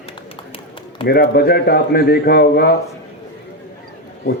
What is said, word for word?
मेरा बजट आपने देखा होगा,